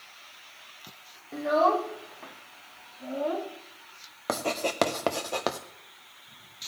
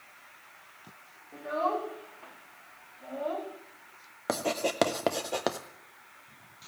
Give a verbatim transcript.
No. No.